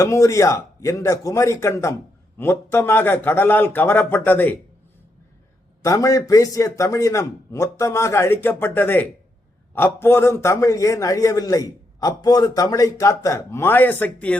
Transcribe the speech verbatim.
லெமூரியா என்ற குமரி கண்டம் மொத்தமாக கடலால் கவரப்பட்டதே. தமிழ் பேசிய தமிழினம் மொத்தமாக அழிக்கப்பட்டதே. அப்போதும் தமிழ் ஏன் அழியவில்லை? அப்போது தமிழை காத்த மாய சக்தி